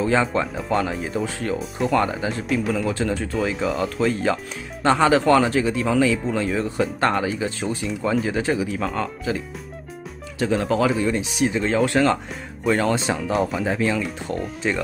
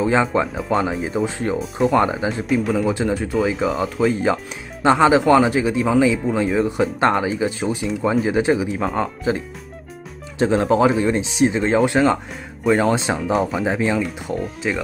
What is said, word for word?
油压管的话呢，也都是有刻画的，但是并不能够真的去做一个呃推移啊。那它的话呢，这个地方内部呢有一个很大的一个球形关节的这个地方啊，这里。这个呢，包括这个有点细的这个腰身啊，会让我想到环太平洋里头这个